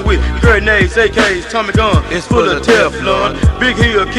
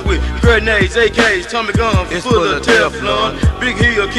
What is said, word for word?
with grenades, A Ks, Tommy guns, full of Teflon. Big Hill.